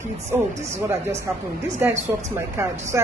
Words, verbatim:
It's, oh, this is what had just happened. This guy swapped my card. So